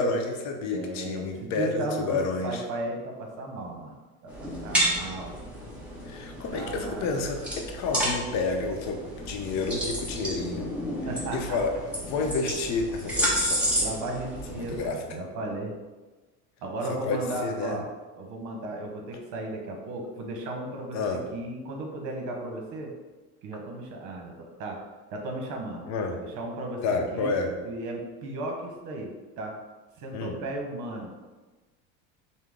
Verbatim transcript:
Tubarões, nem sabia que tinha um império de tubarões. Sai pra passar mal, mano. Pra passar mal. Como é que eu fico pensando, por que que alguém pega o dinheiro, um rico dinheirinho, e fala, vou investir nessa produção? Lavagem de dinheiro gráfica. Já falei. Agora eu vou mandar, ser, né? ó, eu vou mandar, eu vou ter que sair daqui a pouco, vou deixar um pra você ah. aqui, e quando eu puder ligar pra você, que já estão me chamando, ah, tá, já estão me chamando, ah. vou deixar um pra você tá, aqui, qual é? E é pior que isso daí, tá? Centopeia hum. humana.